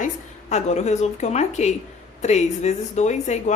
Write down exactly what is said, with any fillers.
Agora eu resolvo que eu marquei. três vezes dois é igual